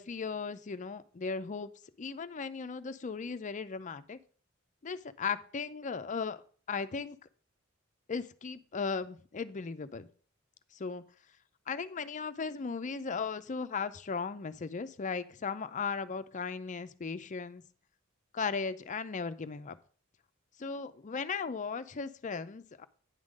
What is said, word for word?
fears, you know, their hopes, even when, you know, the story is very dramatic. This acting, uh, uh, I think, is keep uh, it believable. So I think many of his movies also have strong messages, like some are about kindness, patience, courage, and never giving up. So when I watch his films,